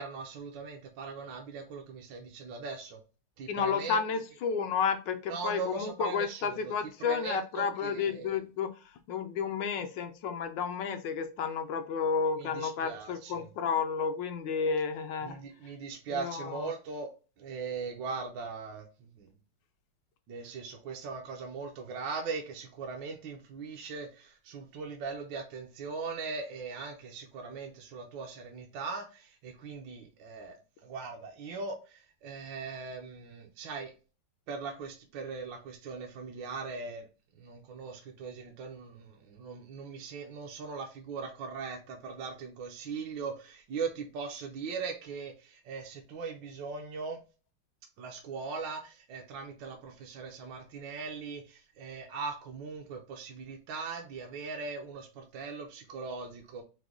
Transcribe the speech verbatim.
erano assolutamente paragonabili a quello che mi stai dicendo adesso. Sì, non lo sa nessuno, eh, perché no, poi comunque questa nessuno. situazione è proprio che... di, di, di un mese, insomma, è da un mese che stanno proprio, mi che dispiace. hanno perso il controllo, quindi... Eh, mi, mi dispiace io... molto, e guarda, nel senso, questa è una cosa molto grave che sicuramente influisce sul tuo livello di attenzione e anche sicuramente sulla tua serenità, e quindi, eh, guarda, io... Ehm, sai, per la, quest- per la questione familiare non conosco i tuoi genitori, non, non, non, mi se- non sono la figura corretta per darti un consiglio. Io ti posso dire che eh, se tu hai bisogno, la scuola eh, tramite la professoressa Martinelli eh, ha comunque possibilità di avere uno sportello psicologico